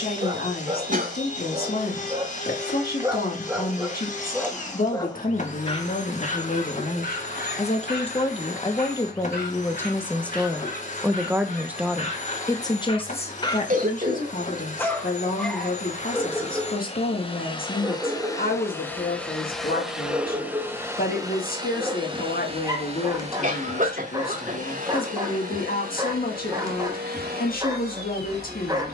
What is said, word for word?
shining eyes with dimpling smiles that flush of dawn upon her cheeks, well becoming the young morning of her native life. As I came toward you, I wondered whether you were Tennyson's Dora or the gardener's daughter. It suggests that gracious providence, by long and lovely processes, forestalling man's needs. I was the paraphrase black connection, but it was scarcely a polite way of alluring to me, Mister Brewster. Husband would be out so much at night, and sure was rather teary.